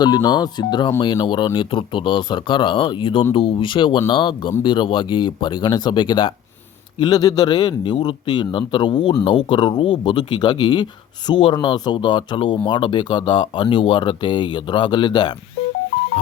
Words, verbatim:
ದಲ್ಲಿನ ಸಿದ್ದರಾಮಯ್ಯನವರ ನೇತೃತ್ವದ ಸರ್ಕಾರ ಇದೊಂದು ವಿಷಯವನ್ನು ಗಂಭೀರವಾಗಿ ಪರಿಗಣಿಸಬೇಕಿದೆ. ಇಲ್ಲದಿದ್ದರೆ ನಿವೃತ್ತಿ ನಂತರವೂ ನೌಕರರು ಬದುಕಿಗಾಗಿ ಸುವರ್ಣಸೌಧ ಚಲೋ ಮಾಡಬೇಕಾದ ಅನಿವಾರ್ಯತೆ ಎದುರಾಗಲಿದೆ.